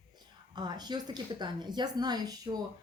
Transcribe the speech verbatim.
А ще ось таке питання. Я знаю, що